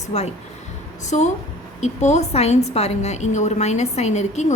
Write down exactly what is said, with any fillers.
Y. So இப்போது science பாருங்கள், இங்கே ஒரு மைனஸ் சைன் இருக்குது, இங்கே